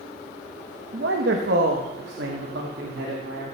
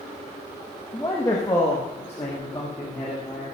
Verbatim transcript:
Wonderful, exclaimed the pumpkin-headed lamb.